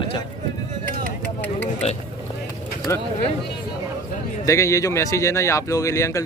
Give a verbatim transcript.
अच्छा देखें, ये जो मैसेज है ना, ये आप लोगों के लिए अंकल